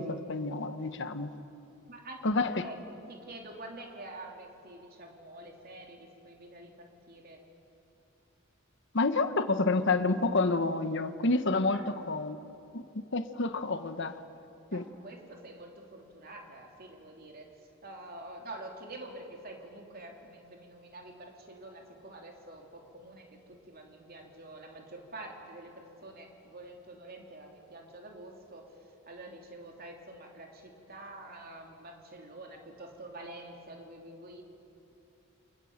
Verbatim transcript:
spagnolo, diciamo. Ma anche Cosa aspetti? perché ti chiedo quando è che avresti, diciamo, le serie, disponibilità di partire? Ma diciamo che posso prenotare un po' quando voglio, quindi sono molto comoda. Questo comoda. Beh, Sì. su questo sei molto fortunata, sì, devo dire. Uh, no, lo chiedevo perché, sai, comunque mentre mi nominavi Barcellona, siccome adesso è un po' comune che tutti vanno in viaggio, la maggior parte delle persone, volente o nolente, vanno in viaggio ad agosto, allora dicevo, sai, insomma, la città, uh, Barcellona, piuttosto Valencia, dove vivo io,